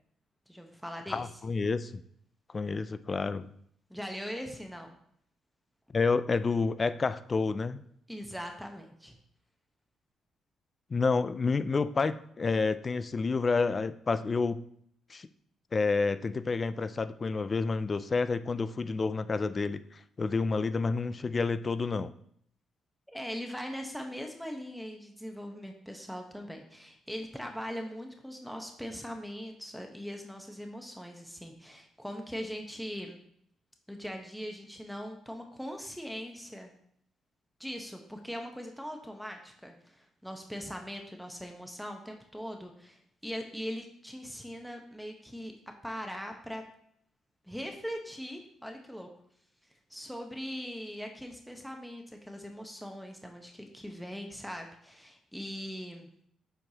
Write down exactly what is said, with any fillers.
Você já ouviu falar Ah, desse? conheço. Conheço, claro. Já leu esse? Não. É, o- é do Eckhart Tolle, né? Exatamente. Não, me- meu pai é, tem esse livro. é, é, pa- Eu é, tentei pegar emprestado com ele uma vez, mas não deu certo. Aí quando eu fui de novo na casa dele, eu dei uma lida, mas não cheguei a ler todo, não. É, ele vai nessa mesma linha aí de desenvolvimento pessoal também. Ele trabalha muito com os nossos pensamentos a- e as nossas emoções, assim. Como que a gente, no dia a dia, a gente não toma consciência disso, porque é uma coisa tão automática, nosso pensamento e nossa emoção o tempo todo, e, a- e ele te ensina meio que a parar para refletir, olha que louco, sobre aqueles pensamentos, aquelas emoções, da onde que, que vem, sabe? E